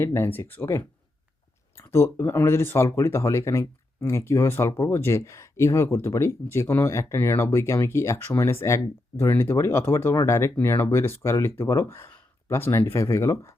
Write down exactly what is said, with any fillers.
Eight nine six. ওকে, তো আমরা যদি সলভ করি তাহলে এখানে কীভাবে সলভ করব, যে এইভাবে করতে পারি, যে কোনো একটা নিরানব্বইকে আমি কি একশো মাইনাস এক ধরে নিতে পারি, অথবা তোমরা ডাইরেক্ট নিরানব্বইয়ের স্কোয়ারও লিখতে পারো, প্লাস নাইনটি ফাইভ হয়ে গেল।